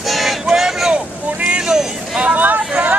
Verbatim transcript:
El pueblo unido jamás será